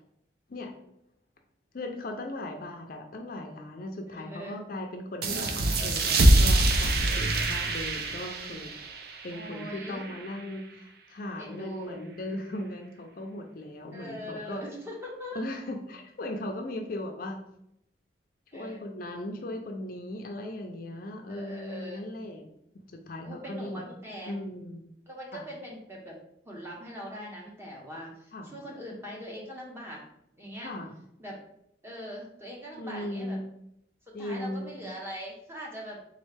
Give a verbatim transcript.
เนี่ยเงินเขาตั้งหลายบาทอะตั้งหลายล้านอะสุดท้ายเขาก็กลายเป็นคนที่แบบเออก็เดินก็คือเป็นคนที่ต้องมานั่งหาเงินเหมือนเดิมเงินเขาก็หมดแล้วเเหมือนเขาก็ อ เหมือนเขาก็มีฟีลแบบว่า ช่วยคนนั้นช่วยคนนี้อะไรอย่างเงี้ยเออเออเออเออนั่นแหละสุดท้ายเขาโอ้ยเป็นหนูก็ได้แบบว่าพี่แต่อืมก็มันก็ค่ะเป็นเป็นแบบแบบผลลัพธ์ให้เราได้นะพี่แต่ว่าค่ะช่วยคนอื่นไปตัวเองก็ลำบากอย่างเงี้ยค่ะแบบเออตัวเองก็อืลำบากอย่างเงี้ยแบบมสุดท้ายจริงเราก็ไม่เหลืออะไรเขาอาจจะแบบ